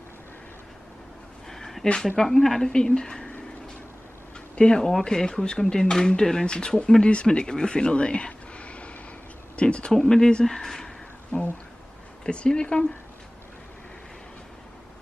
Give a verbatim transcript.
Estragonen har det fint. Det her over kan jeg ikke huske, om det er en lynte eller en citronmelisse, men det kan vi jo finde ud af. Det er en citronmelisse og basilikum.